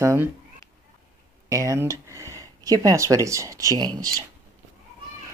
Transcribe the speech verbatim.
and your password is changed.